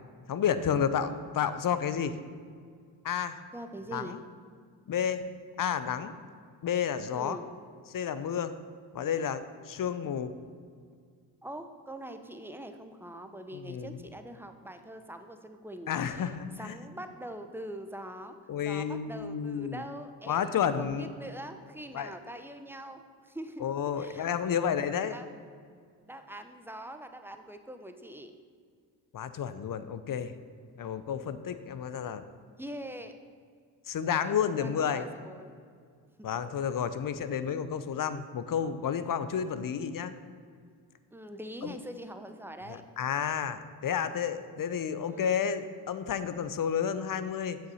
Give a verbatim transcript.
Sóng biển thường được tạo tạo do cái gì? A. Do cái gì? Nắng. B. A là nắng, B là gió, C là mưa và đây là sương mù. Ô, câu này chị nghĩ này không khó bởi vì ừ. ngày trước chị đã được học bài thơ Sóng của Xuân Quỳnh. À. Sóng bắt đầu từ gió, Ui. gió bắt đầu từ đâu? Quá em chuẩn. Không biết nữa, khi nào Vậy. ta yêu nhau. Ồ, em em cũng nhớ bài đấy đấy. Đáp, đáp án gió là đáp án cuối cùng của chị. Quá chuẩn luôn, ok. Em có câu phân tích em nói ra là yeah. xứng đáng luôn, điểm mười. Vâng, thôi được rồi, chúng mình sẽ đến với một câu số năm, một câu có liên quan một chút đến vật lý chị nhá. Ừ, lý ngày xưa chị học hơi giỏi đấy. À, thế à, thế, thế thì ok, âm thanh có tần số lớn hơn hai mươi